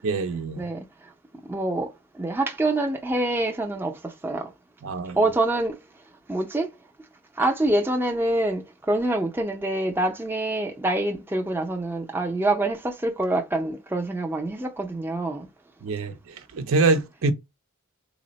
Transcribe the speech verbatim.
예, 예. 네, 뭐, 네, 학교는 해외에서는 없었어요. 아, 어, 저는 뭐지? 아주 예전에는 그런 생각 못 했는데, 나중에 나이 들고 나서는, 아, 유학을 했었을 걸 약간 그런 생각 많이 했었거든요. 예. 제가 그